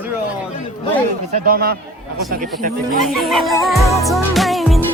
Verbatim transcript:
Sa doma, ako sa giputek.